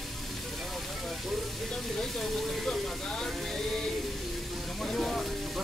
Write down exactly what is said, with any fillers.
Kita